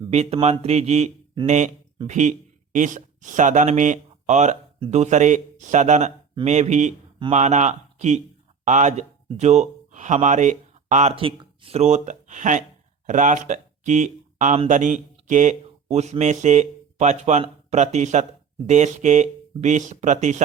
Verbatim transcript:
वित्त मंत्री जी ने भी इस सदन में और दूसरे सदन में भी माना कि आज जो हमारे आर्थिक स्रोत हैं राष्ट्र की आमदनी के, उसमें से पचपन प्रतिशत देश के, बीस प्रतिशत